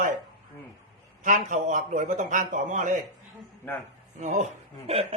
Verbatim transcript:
ผ่านเขาออกโดยไม่ต้องผ่านต่อหม้อเลยนั่นโอ้